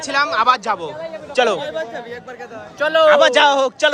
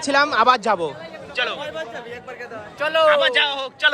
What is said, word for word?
ছিলাম আবার যাবো, চলো চলো আবার যাও হোক, চলো।